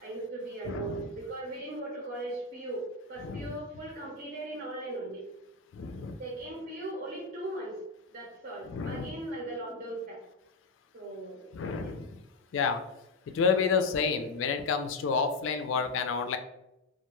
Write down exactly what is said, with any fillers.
I used to be alone because we didn't go to college P U. First P U full completed in online only. Second P U only two months. That's all. Again when the lockdown time. So Yeah, it will be the same when it comes to offline work and online